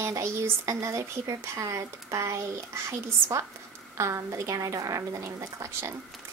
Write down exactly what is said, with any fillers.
And I used another paper pad by Heidi Swapp, um, but again I don't remember the name of the collection.